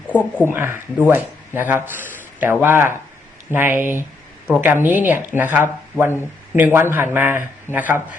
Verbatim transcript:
ควบคุมอาหารด้วยนะครับแต่ว่าในโปรแกรมนี้เนี่ยนะครับวันหนึ่งวันผ่านมานะครับ